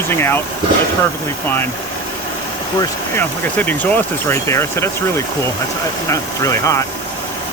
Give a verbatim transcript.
out. That's perfectly fine. Of course, you know, like I said, the exhaust is right there, so that's really cool. That's, that's not it's really hot.